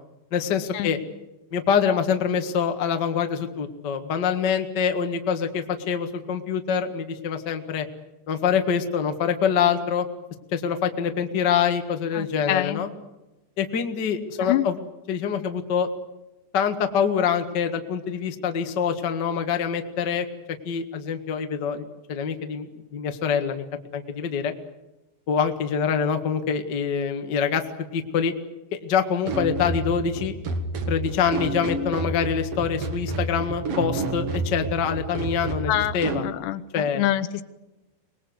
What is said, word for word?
Nel senso Mh. che mio padre m'ha sempre messo all'avanguardia su tutto. Banalmente ogni cosa che facevo sul computer mi diceva sempre: "Non fare questo, non fare quell'altro, s cioè se lo fai te ne pentirai", cose del genere, Okay. no, e quindi sono Mh-mh. ho cioè diciamo che ho avuto tanta paura anche dal punto di vista dei social, no, magari a mettere c'è chi ad esempio io vedo cioè le amiche di di mia sorella, mi capita anche di vedere, o anche in generale, no, comunque, ehm, i ragazzi più piccoli che già comunque all'età di dodici, tredici anni già mettono magari le storie su Instagram, post, eccetera, all'età mia non Ah, esisteva. ah, ah, ah, Cioè non esiste